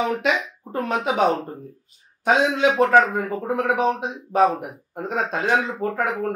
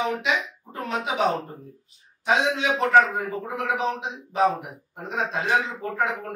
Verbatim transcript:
ఉంటే కుటుంబం అంతా బాగుంటుంది. తల్లిదండ్రులే పోట్లాడుకుంటారు, ఇంకో కుటుంబం ఎక్కడ బాగుంటుంది? బాగుంటుంది. అందుకని తల్లిదండ్రులు పోట్లాడకుండా